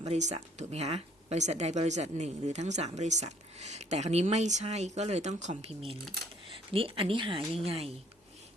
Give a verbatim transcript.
บริษัทถูกไหมคะบริษัทใดบริษัทหนึ่งหรือทั้งสามบริษัทแต่คราวนี้ไม่ใช่ก็เลยต้อง complement นี่อันนี้หายังไง